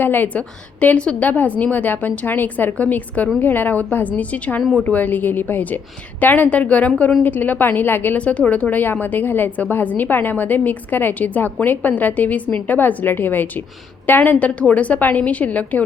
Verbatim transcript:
घालायचं. तेलसुद्धा भाजणीमध्ये आपण छान एकसारखं मिक्स करून घेणार आहोत. भाजणीची छान मूठ वळली गेली पाहिजे. त्यानंतर गरम करून घेतलेलं पाणी लागेल असं थोडं थोडं यामध्ये घालायचं. भाजणी पाण्यामध्ये मिक्स करायची. झाकून एक पंधरा ते वीस मिनटं बाजूला ठेवायची. त्यानंतर थोडंसं पाणी मी शिल्लक ठेवलं